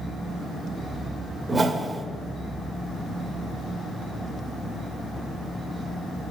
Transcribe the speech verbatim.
(no speech)